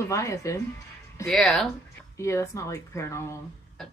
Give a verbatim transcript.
Leviathan. Yeah. Yeah, that's not like paranormal.